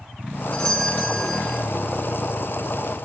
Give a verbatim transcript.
(no speech)